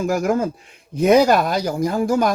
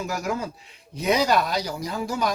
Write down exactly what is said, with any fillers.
그러면 얘가 영양도 많고